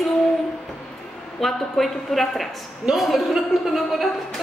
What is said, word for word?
o ato coito por atrás. No, no, no, no por atrás.